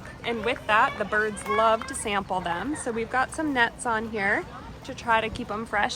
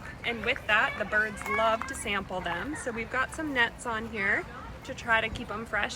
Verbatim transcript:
And with that, the birds love to sample them. So we've got some nets on here to try to keep them fresh.